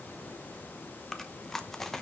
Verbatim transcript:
(no speech)